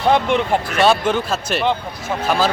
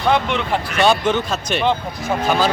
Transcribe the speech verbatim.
সব গরু খাচ্ছে, সব গরু খাচ্ছে, সব খাচ্ছে, সব খামার